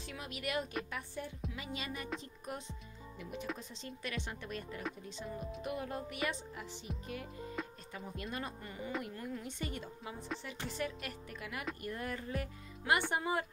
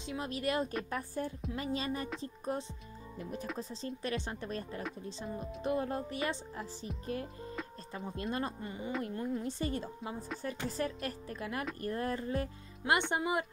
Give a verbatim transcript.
próximo video, que va a ser mañana, chicos, de muchas cosas interesantes. Voy a estar actualizando todos los días, así que estamos viéndonos muy muy muy seguido. Vamos a hacer crecer este canal y darle más amor